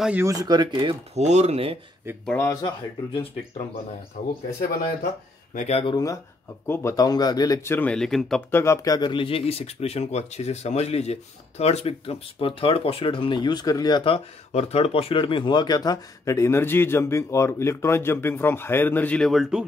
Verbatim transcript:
Use करके bore ने एक बड़ा सा हाइड्रोजन स्पेक्ट्रम बनाया था। वो कैसे बनाया था मैं क्या करूंगा आपको बताऊंगा अगले लेक्चर में, लेकिन तब तक आप क्या कर लीजिए, इस एक्सप्रेशन को अच्छे से समझ लीजिए। थर्ड स्पेक्ट्रम थर्ड पोस्टुलेट हमने यूज कर लिया था, और थर्ड पोस्टुलेट में हुआ क्या था, दैट एनर्जी जंपिंग और electron jumping from higher energy level two